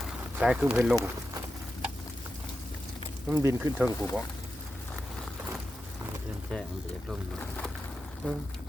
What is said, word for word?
สายคือเห็นลงมันบินขึ้นเทิงผูกบ่เอ็นแค่เอ็นลง